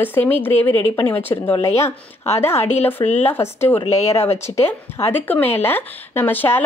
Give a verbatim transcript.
semi gravy ready பண்ணி வச்சுருந்தோம் இல்லையா, அதை அடியில் ஃபுல்லாக ஃபஸ்ட்டு ஒரு லேயராக வச்சுட்டு அதுக்கு மேலே நம்ம ஷாலோ